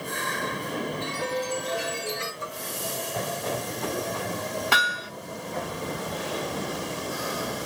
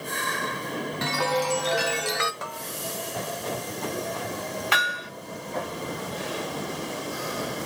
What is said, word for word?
(no speech)